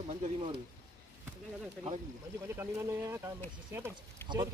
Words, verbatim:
மஞ்சள் அதிகமாக வருது. மஞ்சள் மஞ்சள் கம்மியான